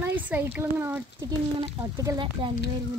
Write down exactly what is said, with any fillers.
cycle and not taking an article at